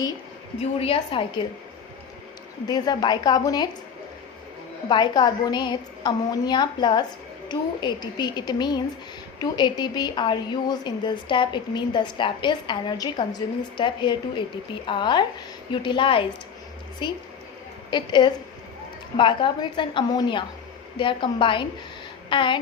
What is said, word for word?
urea cycle. These are bicarbonates. Bicarbonates, ammonia plus two A T P. It means two A T P are used in this step. It means the step is energy consuming step. Here two A T P are utilized. See, it is bicarbonates and ammonia. They are combined and